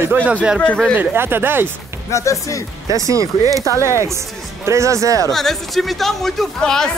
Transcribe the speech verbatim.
dois a zero pro time vermelho. É até dez? Não, até cinco. Até cinco. Eita, Alex. três a zero. Mano, esse time tá muito fácil.